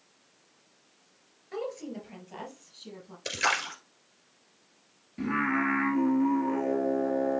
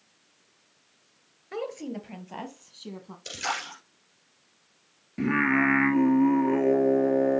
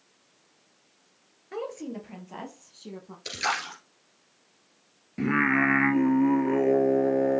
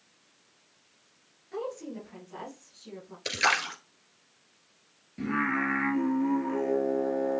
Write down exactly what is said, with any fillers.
I have seen the princess, she replied.